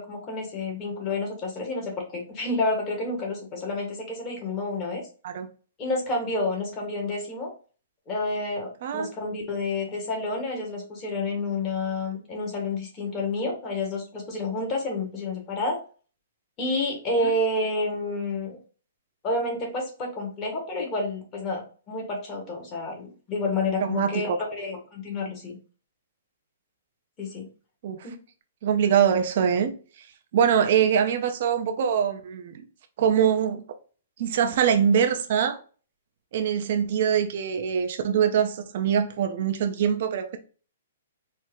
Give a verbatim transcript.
como con ese vínculo de nosotras tres y no sé por qué. La verdad creo que nunca lo supe, solamente sé que se lo dije a mi mamá una vez Claro. y nos cambió, nos cambió en décimo, eh, nos Ah, cambió de, de salón, a ellas las pusieron en una, en un salón distinto al mío, a ellas dos las pusieron juntas y a mí me pusieron separadas. Y ujú, em, obviamente pues fue complejo, pero igual pues nada, muy parchado todo, o sea, de igual manera como que traumático. logré continuarlo, sí, sí, sí. Uf, qué complicado eso, ¿eh? Bueno, eh, a mí me pasó un poco mm, como quizás a la inversa, en el sentido de que eh, yo tuve todas esas amigas por mucho tiempo, pero después